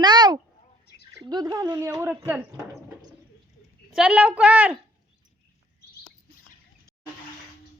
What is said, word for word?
नाव दूध घालून ये उरक चल चल लवकर